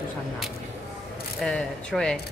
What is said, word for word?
Susanna, eh, cioè